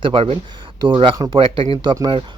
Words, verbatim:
পারবেন। তো রাখার পর একটা কিন্তু আপনার